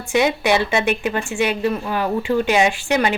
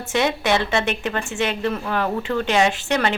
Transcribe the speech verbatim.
হচ্ছে তেলটা দেখতে পাচ্ছি যে একদম উঠে উঠে আসছে, মানে